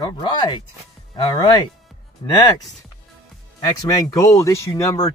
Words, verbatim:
All right. All right. Next, X-Men Gold issue number